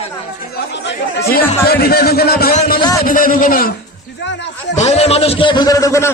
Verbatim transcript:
বাইরের মানুষকে ভিতরে ঢুকো না, বাইরের মানুষকে ভিতরে ঢুকো না।